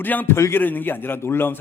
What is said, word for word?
우리랑 별개로 있는 게 아니라 놀라운